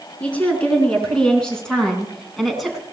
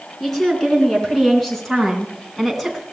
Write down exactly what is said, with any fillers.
You two have given me a pretty anxious time, and it took